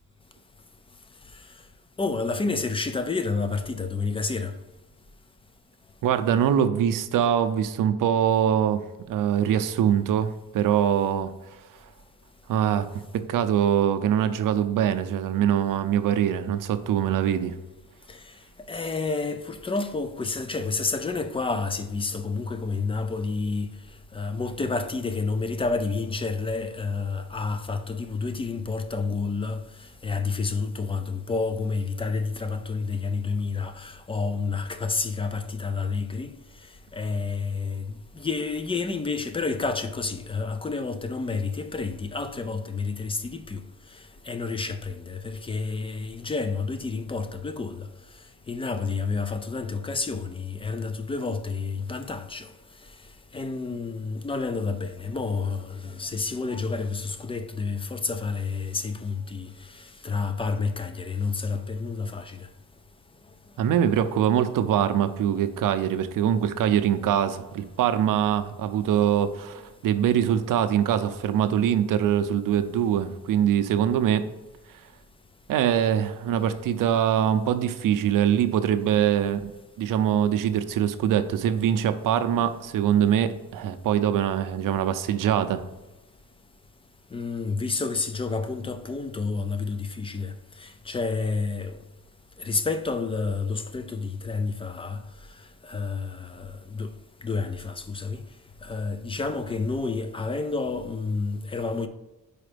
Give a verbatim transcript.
Oh, alla fine sei riuscita a vedere la partita domenica sera? Guarda, non l'ho vista, ho visto un po' eh, il riassunto, però ah, peccato che non ha giocato bene, cioè, almeno a mio parere, non so tu come la vedi. Eh, purtroppo questa, cioè, questa stagione qua si è visto comunque come il Napoli eh, molte partite che non meritava di vincerle, eh, ha fatto tipo due tiri in porta, un gol e ha difeso tutto quanto, un po' come l'Italia di Trapattoni degli anni duemila o una classica partita da Allegri. Eh, ie- ieri invece, però il calcio è così, eh, alcune volte non meriti e prendi, altre volte meriteresti di più e non riesci a prendere perché il Genoa due tiri in porta, due gol. Il Napoli aveva fatto tante occasioni, è andato due volte in vantaggio e mm, non è andata bene. Mo, se si vuole giocare questo scudetto deve forza fare sei punti tra Parma e Cagliari, non sarà per nulla facile. A me mi preoccupa molto Parma più che Cagliari, perché comunque il Cagliari in casa, il Parma ha avuto dei bei risultati in casa, ha fermato l'Inter sul due a due, quindi secondo me è una partita un po' difficile, lì potrebbe, diciamo, decidersi lo scudetto. Se vince a Parma, secondo me, eh, poi dopo è una, diciamo, una passeggiata. Mm, visto che si gioca punto a punto, la vedo difficile. Cioè, rispetto al- allo scudetto di tre anni fa, eh, du- due anni fa, scusami, eh, diciamo che noi avendo, mm, eravamo